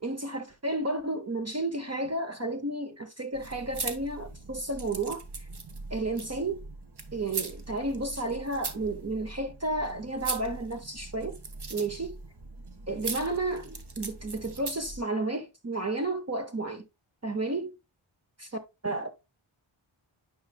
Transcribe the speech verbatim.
انت حرفيا برضو منشنتي حاجة خلتني افتكر حاجة تانية تخص الموضوع. الانسان يعني تعالي نبص عليها من من حتة ليها دعوة بعلم النفس شوية. ماشي. دماغنا بت بتبروسس معلومات معينة في وقت معين، فاهماني؟ ف